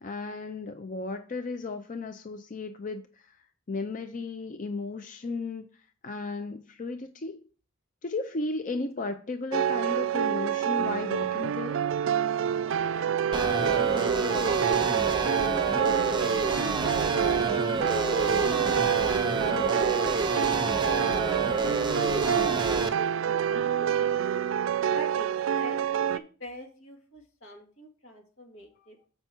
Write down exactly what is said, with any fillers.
and water is often associated with memory, emotion, and fluidity. Did you feel any particular kind of emotion while walking there? But exile prepares you for something transformative.